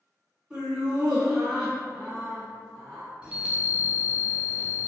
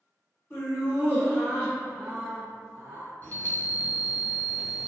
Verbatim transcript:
Aduh. Ah, ah, ah.